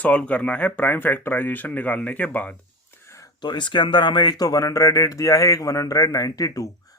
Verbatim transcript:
Solve करना है prime factorisation निकालने के बाद। तो इसके अंदर हमें एक तो वन हंड्रेड एट दिया है, एक वन हंड्रेड नाइन्टी टू।